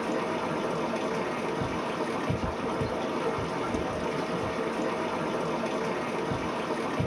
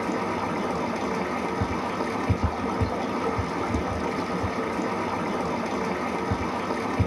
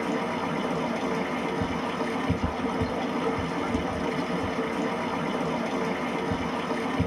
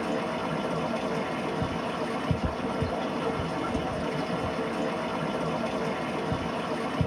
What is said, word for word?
(no speech)